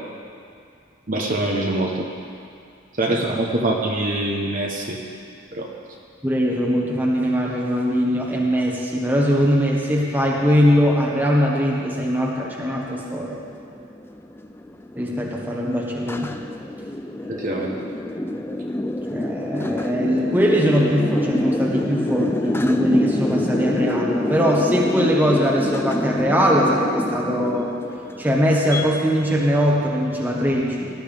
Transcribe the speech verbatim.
Barcellona mi piace molto. Sarà che sono molto fan di Messi, però. Pure io sono molto fan di Neymar, Ronaldinho e Messi, però secondo me se fai quello al Real Madrid sei un'altra, c'è un'altra storia rispetto a farlo al Barcellona. Effettivamente. Eh, quelli sono più forti, cioè sono stati più forti di quelli che sono passati al Real, però se quelle cose avessero fatte al Real sarebbe stato, cioè Messi al posto di vincerne otto ne vinceva tredici.